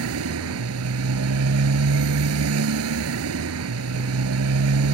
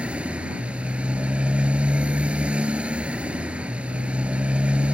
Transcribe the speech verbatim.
(no speech)